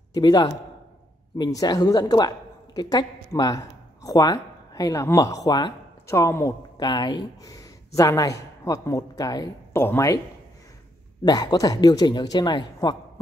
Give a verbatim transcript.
Thì bây giờ mình sẽ hướng dẫn các bạn cái cách mà khóa hay là mở khóa cho một cái dàn này hoặc một cái tổ máy để có thể điều chỉnh ở trên này, hoặc